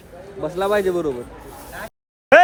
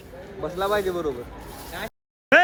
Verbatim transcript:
बसला पाहिजे बरोबर.